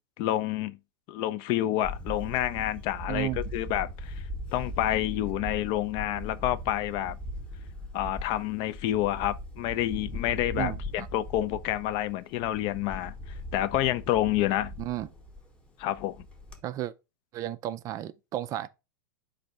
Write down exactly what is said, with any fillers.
ลงลงฟิลอะลงหน้างานจ๋าเลย ก็คือแบบต้องไปอยู่ในโรงงานแล้วก็ไปแบบเอ่อทำในฟิลอะครับไม่ได้ไม่ได้แบบเขียนโปรกงโปรแกรมอะไรเหมือนที่เราเรียนมา แต่ก็ยังตรงอยู่นะ อืม ครับผม ก็คือยังตรงสายตรงสาย